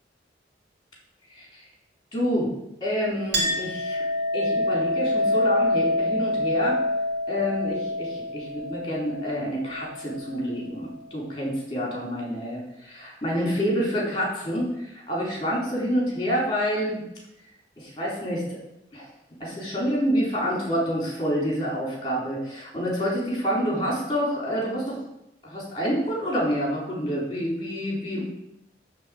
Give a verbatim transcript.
Du, ähm, ich ich überlege schon so lang he hin und her. Ähm, ich ich ich würde mir gern, äh, eine Katze zulegen. Du kennst ja da meine meinen Faible für Katzen, aber ich schwanke so hin und her, weil ich weiß nicht, es ist schon irgendwie verantwortungsvoll, diese Aufgabe. Und jetzt wollte ich dich fragen, du hast doch äh, du hast doch hast einen Hund oder mehrere Hunde? Wie wie wie